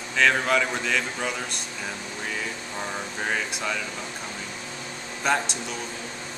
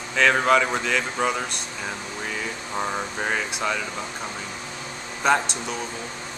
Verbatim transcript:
Hey everybody, we're the Avett Brothers, and we are very excited about coming back to Louisville